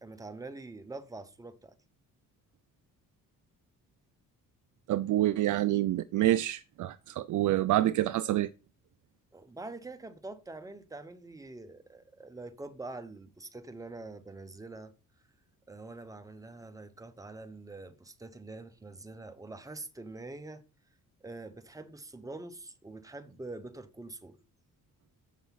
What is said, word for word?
قامت عامله لي لاف على الصوره بتاعتي. طب ويعني م- ماشي. وبعد كده حصل ايه؟ بعد كده كانت بتقعد تعمل تعمل لي لايكات بقى على البوستات اللي انا بنزلها، آه، وانا بعمل لها لايكات على البوستات اللي هي بتنزلها. ولاحظت ان هي آه، بتحب السوبرانوس وبتحب بيتر كول سول.